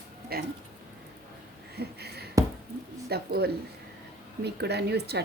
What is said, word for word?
the full మీకు కూడా news